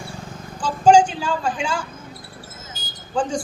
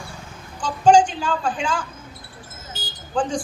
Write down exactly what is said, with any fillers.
ಕೊಪ್ಪಳ ಜಿಲ್ಲಾ ಮಹಿಳಾ ಒಂದು